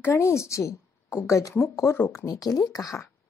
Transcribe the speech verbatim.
गणेश जी को गजमुख को रोकने के लिए कहा।